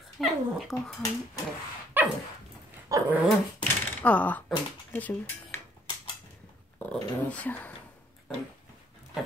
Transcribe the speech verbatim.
Prêt, kocham. O, zaczęły.